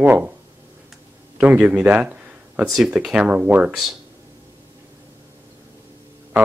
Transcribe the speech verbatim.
Whoa. Don't give me that. Let's see if the camera works.